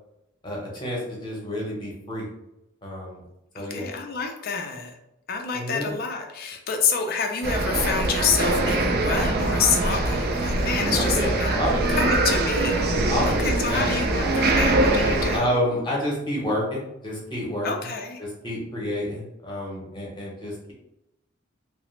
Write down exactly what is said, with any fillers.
a, a chance to just really be free. Um, so Okay, yeah. I like that. I like that a hmm lot. But so have you ever found yourself in a rut or a slump and you were like, man, it's just not Often, coming to me? Okay, often, so how do you, you know, what do you do? um, I just keep working, just keep working, Okay. just keep creating, um, and, and just keep